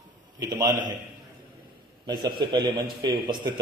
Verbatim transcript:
विद्यमान है। मैं सबसे पहले मंच पे उपस्थित